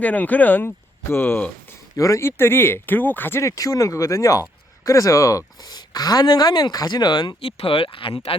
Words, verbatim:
되는 그런 그 요런 잎들이 결국 가지를 키우는 거거든요. 그래서 가능하면 가지는 잎을 안 따는